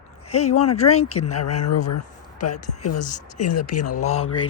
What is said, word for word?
hey, you want a drink? And I ran her over, but it was ended up being a log right